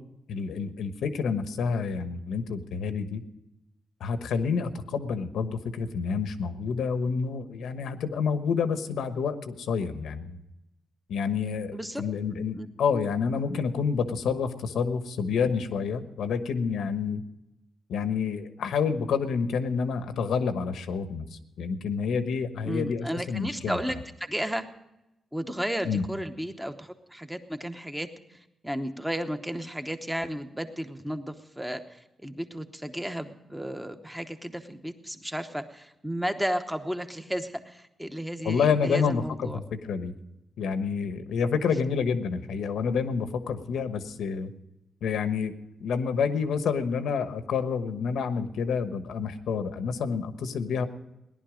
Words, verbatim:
ال- ال- الفكرة نفسها يعني اللي انت قلتها لي دي هتخليني اتقبل برضه فكرة ان هي مش موجودة، وانه يعني هتبقى موجودة بس بعد وقت قصير يعني. يعني ال بالظبط. ال ال اه يعني انا ممكن اكون بتصرف تصرف صبياني شوية، ولكن يعني يعني احاول بقدر الامكان ان انا اتغلب على الشعور نفسه. يمكن هي دي هي إمم، دي أنا اساس كان نفسي المشكلة أقول لك يعني. تفاجئها وتغيّر ديكور مم. البيت أو تحط حاجات مكان حاجات، يعني تغيّر مكان الحاجات يعني وتبدِّل وتنضّف آه، البيت وتفاجئها ب بحاجة كده في البيت، بس مش عارفة مدى قبولك لهذا والله لهذه انا دايما لهذا بفكر في الموضوع. الفكره دي. يعني هي فكره جميله جدا الحقيقه، وانا دايما بفكر فيها، بس يعني لما باجي مثلا ان انا اقرر ان انا اعمل كده ببقى محتار. مثلا اتصل بيها